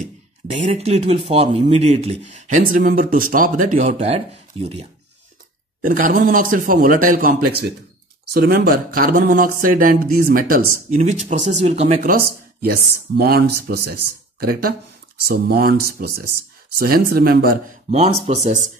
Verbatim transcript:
Directly it will form immediately. Hence remember, to stop that you have to add urea. Then carbon monoxide form volatile complex with. So remember, carbon monoxide and these metals, in which process you will come across? Yes, Mond's process. Correct? So Mond's process. So hence remember, Mond's process,